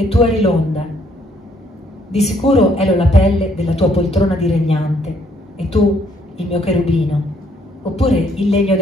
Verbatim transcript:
e tu eri l'onda. Di sicuro ero la pelle della tua poltrona di regnante, e tu il mio cherubino, oppure il legno